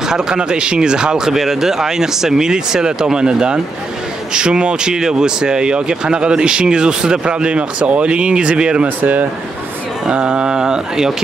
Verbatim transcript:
har qanaqa ishingizni hal qilib beradi. Ayniqsa militsiyalar tomonidan tushunmovchilik bo'lsa yoki qanaqadir ishingiz ustida problema qilsa, oyligingizni bermasa yoki